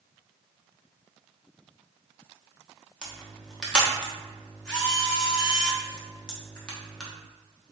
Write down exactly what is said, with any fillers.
(no speech)